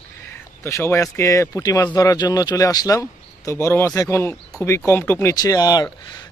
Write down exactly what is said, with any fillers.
তো সবাই আজকে পুঁটি মাছ ধরার জন্য চলে আসলাম। তো বড় মাছ এখন খুবই কম টোপ নিচ্ছে, আর